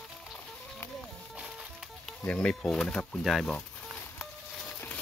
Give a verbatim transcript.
ยังไม่โผล่นะครับคุณยายบอก